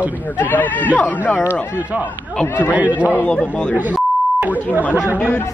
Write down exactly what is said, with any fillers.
No, no, no, no. To the child. Oh, to raise the role of a mother. fourteen hundred, dude.